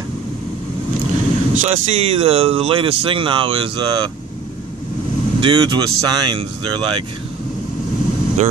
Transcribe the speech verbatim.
So I see the, the latest thing now is uh, dudes with signs. They're like,